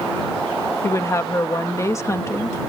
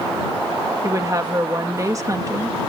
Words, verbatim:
He would have her one day's hunting